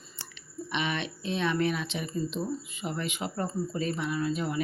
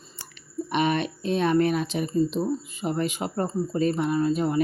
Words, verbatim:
আর এই আমের আচার কিন্তু সবাই সব রকম করেই বানানো যায়। অনেক